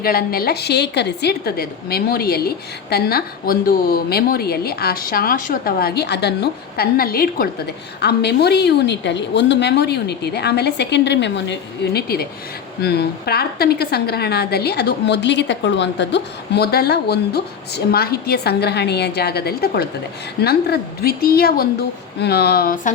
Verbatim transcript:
ಗಳನ್ನೆಲ್ಲ ಶೇಖರಿಸಿ ಇಡ್ತದೆ. ಅದು ಮೆಮೊರಿಯಲ್ಲಿ, ತನ್ನ ಒಂದು ಮೆಮೊರಿಯಲ್ಲಿ ಆ ಶಾಶ್ವತವಾಗಿ ಅದನ್ನು ತನ್ನಲ್ಲಿ ಇಟ್ಕೊಳ್ತದೆ. ಆ ಮೆಮೊರಿ ಯೂನಿಟಲ್ಲಿ ಒಂದು ಮೆಮೊರಿ ಯೂನಿಟ್ ಇದೆ, ಆಮೇಲೆ ಸೆಕೆಂಡ್ರಿ ಮೆಮೊರಿ ಯೂನಿಟ್ ಇದೆ. ಪ್ರಾಥಮಿಕ ಸಂಗ್ರಹಣದಲ್ಲಿ ಅದು ಮೊದಲಿಗೆ ತಗೊಳ್ಳುವಂಥದ್ದು ಮೊದಲ ಒಂದು ಮಾಹಿತಿಯ ಸಂಗ್ರಹಣೆಯ ಜಾಗದಲ್ಲಿ ತಗೊಳ್ತದೆ. ನಂತರ ದ್ವಿತೀಯ ಒಂದು